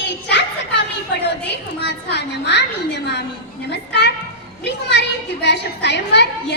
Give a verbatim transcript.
कामी पडो देख माझा नमामि नमामि. नमस्कार, मी कुमारी दिव्या स्वयंवर.